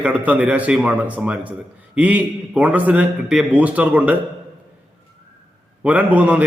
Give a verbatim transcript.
കടുത്ത നിരാശയുമാണ് സമ്മാനിച്ചത്. ഈ കോൺഗ്രസിന് കിട്ടിയ ബൂസ്റ്റർ കൊണ്ട് വരാൻ പോകുന്ന